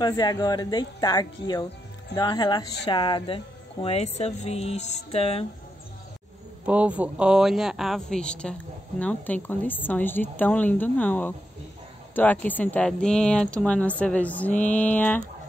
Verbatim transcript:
fazer agora deitar aqui, ó, dar uma relaxada com essa vista. Povo, olha a vista, não tem condições de tão lindo não, ó. Tô aqui sentadinha, tomando uma cervejinha,